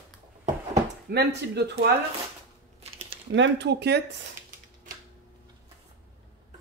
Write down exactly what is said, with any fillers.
Même type de toile, même toolkit.